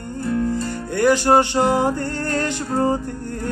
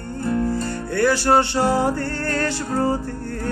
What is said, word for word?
এসো স্বদেশ ব্রতে